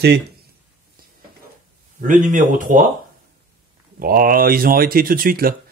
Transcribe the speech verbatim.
C'est le numéro trois. Oh, ils ont arrêté tout de suite là.